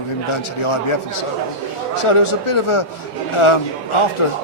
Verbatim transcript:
him going to the I B F and so on. So there was a bit of a, um, after